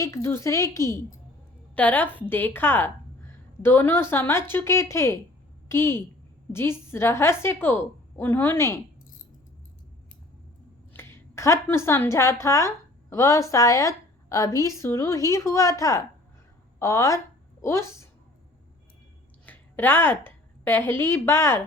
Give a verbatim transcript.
एक दूसरे की तरफ देखा। दोनों समझ चुके थे कि जिस रहस्य को उन्होंने खत्म समझा था वह शायद अभी शुरू ही हुआ था। और उस रात पहली बार